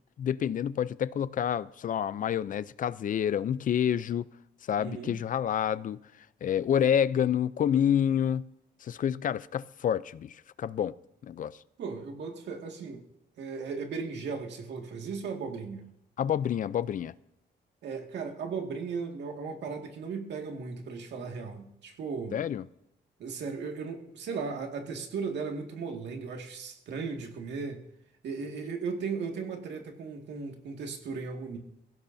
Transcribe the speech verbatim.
Dependendo, pode até colocar, sei lá, uma maionese caseira, um queijo, sabe? Queijo Uhum. ralado, é, orégano, cominho, essas coisas, cara, fica forte, bicho, fica bom o negócio. Pô, eu boto fé. Assim, é, é- é berinjela que você falou que faz isso ou é abobrinha? Abobrinha, abobrinha. É, cara, abobrinha é uma parada que não me pega muito, pra te falar a real. Tipo, Sério? sério, eu, eu não, sei lá, a, a textura dela é muito molenga, eu acho estranho de comer. E- e- e- Eu tenho, eu tenho uma treta com, com, com textura em algum.